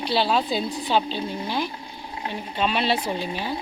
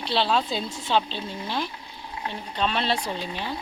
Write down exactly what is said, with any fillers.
வீட்டிலலாம் செஞ்சு சாப்பிட்ருந்தீங்கன்னா எனக்கு கமெண்டில் சொல்லுங்கள்.